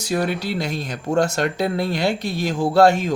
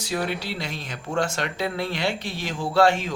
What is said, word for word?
Surety नहीं है, पूरा सर्टेन नहीं है कि ये होगा ही होगा।